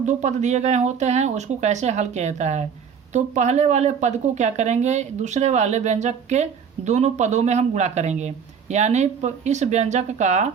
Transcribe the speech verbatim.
दो पद दिए गए होते हैं उसको कैसे हल किया जाता है। तो पहले वाले पद को क्या करेंगे, दूसरे वाले व्यंजक के दोनों पदों में हम गुणा करेंगे, यानी इस व्यंजक का